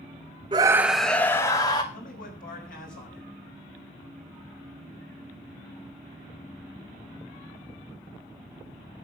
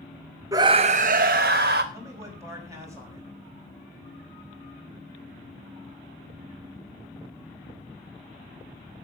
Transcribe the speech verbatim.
Tell me what Bart has on him.